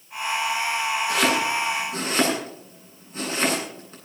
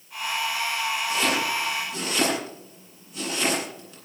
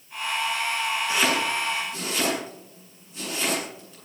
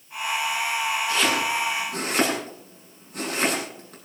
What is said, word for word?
(no speech)